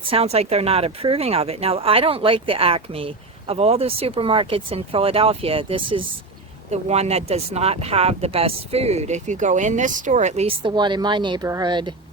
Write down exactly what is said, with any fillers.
It sounds like they're not approving of it. Now, I don't like the Acme. Of all the supermarkets in Philadelphia, this is the one that does not have the best food. If you go in this store, at least the one in my neighborhood,